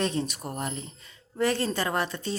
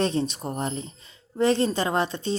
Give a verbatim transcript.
వేగించుకోవాలి. వేగిన తర్వాత తీసి